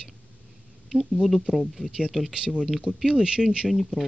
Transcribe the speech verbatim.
Ну, буду пробовать. Я только сегодня купила, еще ничего не пробовала.